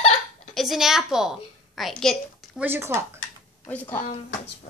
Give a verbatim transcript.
It's an apple. All right, get. Where's your clock? Where's the clock? Um, it's